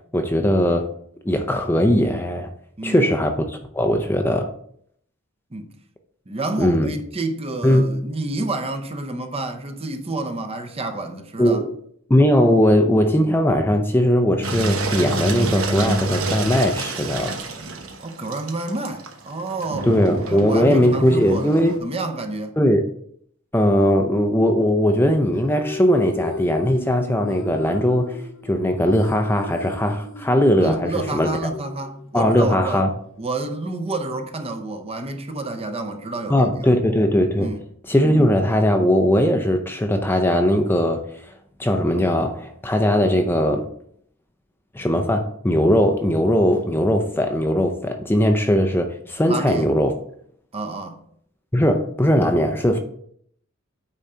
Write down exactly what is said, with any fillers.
我觉得也可以哎，确实嗯还不错，我觉得。嗯。然后，哎，嗯这个嗯。你晚上吃的什么饭？是自己做的吗？还是下馆子吃我的？没有，我我今天晚上其实我是点的那个 Grab 的外卖吃的。哦，Grab 外卖。哦，对，哎，我我也我还没尝没出去，试过，怎么因为怎么样？感觉？对，呃，我我我觉得你应该吃过那家店，那家叫那个兰州，就是那个乐哈哈还是哈哈乐乐乐还是乐哈哈，什么来着？乐哈哈，我啊，乐知道，我知道，哈哈。我路过的时候看到过，我还没吃过他家，但我知道有这啊，家。对对对对对，嗯其实就是他家，我我也是吃的他家那个叫什么叫他家的这个什么饭，牛肉牛肉牛肉粉牛肉粉，今天吃的是酸菜牛拉面肉，啊啊。不是不是拉面，是